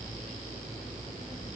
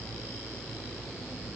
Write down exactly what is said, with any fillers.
(no speech)